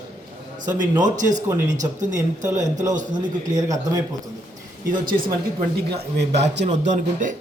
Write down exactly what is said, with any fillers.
So మీరు note చేసుకోండి, నేను చెప్తుంది ఎంతలో ఎంతలో వస్తుందో మీకు క్లియర్గా అర్థమైపోతుంది. ఇది వచ్చేసి మనకి ట్వంటీ గ్రా బ్యాచ్ అని వద్దాం అనుకుంటే